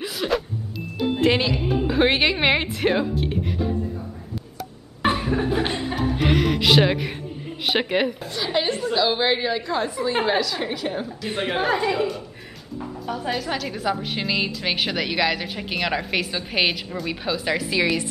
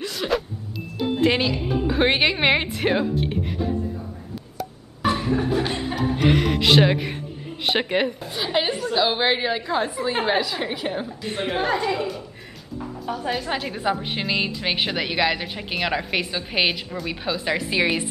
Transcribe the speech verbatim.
Danny, who are you getting married to? Shook. Shooketh. I just look over and you're like constantly measuring him. Hi. Also, I just want to take this opportunity to make sure that you guys are checking out our Facebook page where we post our series